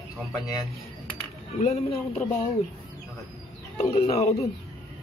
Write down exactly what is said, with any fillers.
Sa kumpanya yan. Wala naman akong trabaho eh. Bakit? Tanggal na ako dun.